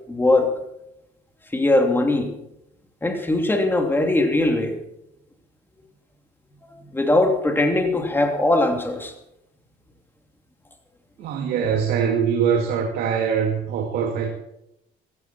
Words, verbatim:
work, fear, money, and future in a very real way without pretending to have all answers. Ah, yes, and viewers are tired of perfect